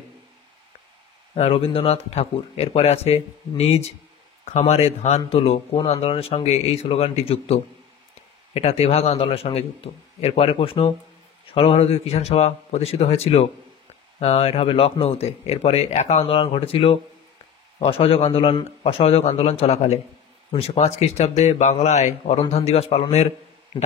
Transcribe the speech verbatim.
রবীন্দ্রনাথ ঠাকুর। এরপরে আছে নিজ খামারে ধান তোলো কোন আন্দোলনের সঙ্গে এই স্লোগানটি যুক্ত? এটা তেভাগা আন্দোলনের সঙ্গে যুক্ত। এরপরে প্রশ্ন সর্বভারতীয় কিষাণ সভা প্রতিষ্ঠিত হয়েছিল, এটা হবে লখনৌতে। এরপরে একা আন্দোলন ঘটেছিল অসহযোগ আন্দোলন অসহযোগ আন্দোলন চলাকালে। উনিশশো পাঁচ খ্রিস্টাব্দে বাংলায় অরণ্যধান দিবস পালনের